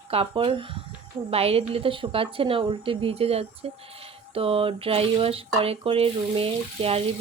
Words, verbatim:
কাপড় বাইরে দিলে তো শুকাচ্ছে না, উল্টে ভিজে যাচ্ছে। তো ড্রাই ওয়াশ করে করে রুমে চেয়ারে